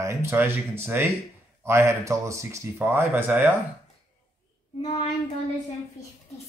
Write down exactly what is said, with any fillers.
So as you can see, I had a dollar sixty-five. Isaiah? Nine dollars and fifty